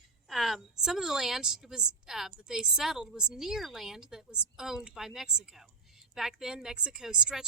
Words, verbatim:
Um, some of the land it was uh, that they settled was near land that was owned by Mexico. Back then, Mexico stretched